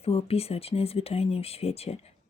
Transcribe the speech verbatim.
opisać najzwyczajniej w świecie